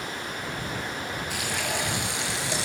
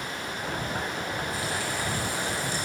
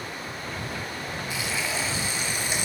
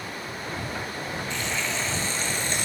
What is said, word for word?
(no speech)